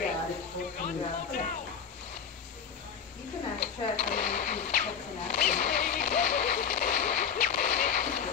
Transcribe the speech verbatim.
Yeah, you can ask Chet, I mean, you can text and ask him.